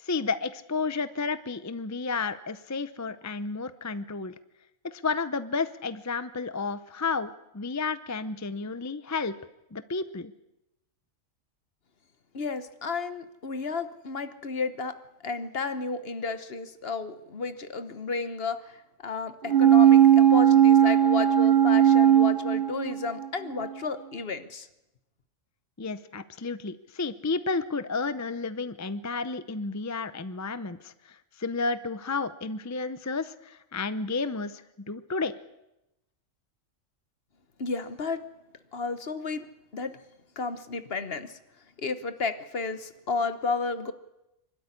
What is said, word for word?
See, the exposure therapy in V R is safer and more controlled. It's one of the best example of how V R can genuinely help the people. Yes, and we are might create a entire new industries uh, which uh, bring uh, um, economic opportunities like virtual fashion, virtual tourism, and virtual events. Yes, absolutely. See, people could earn a living entirely in V R environments, similar to how influencers and gamers do today. Yeah, but also with that comes dependence. If a tech fails or power